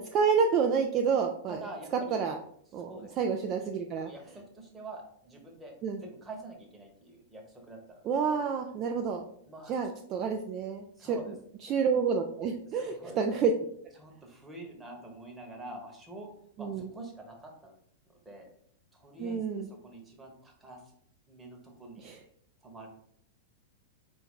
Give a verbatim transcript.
使えなくはないけど、まあ、ただ、やっ使ったぱり、ら、もうそうですね。最後手段過ぎるから。約束としては、自分でうん。全部返さなきゃいけないっていう約束だったので、わあ、なるほど。じまあ、ゃあ、ちょっとあれですね、しそうです。ゅ就労後のね、負担がそうです。増えてちょっと増えるなと思いながら、ま、しょうま、そうん。こしかなかったので、とりあえずうん。そこの一番高すめのとこに泊まる